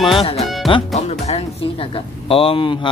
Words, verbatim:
Hah? Om lebaran kesini kagak? Om